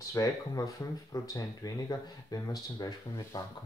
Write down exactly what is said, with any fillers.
zwei Komma fünf Prozent weniger, wenn man es zum Beispiel mit Bankkonto